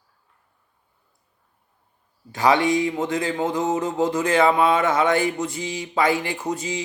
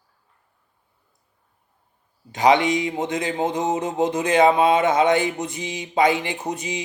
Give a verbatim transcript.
ঢালি মধুরে মধুর বধুরে আমার হারাই বুঝি পাইনে খুঁজি